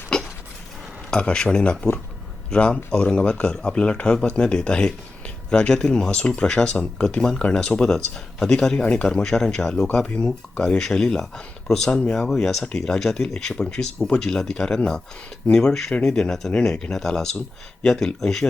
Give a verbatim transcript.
आकाशवाणी नागपूर. राम औरंगाबादकर आपल्याला ठळक बातम्या देत आहे. राज्यातील महसूल प्रशासन गतिमान करण्यासोबतच अधिकारी आणि कर्मचाऱ्यांच्या लोकाभिमुख कार्यशैलीला प्रोत्साहन मिळावं यासाठी राज्यातील एकशे पंचवीस उपजिल्हाधिकाऱ्यांना निवड श्रेणी देण्याचा निर्णय घेण्यात आला असून यातील ऐंशी